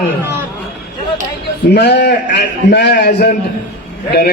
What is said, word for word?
मैं मैं as an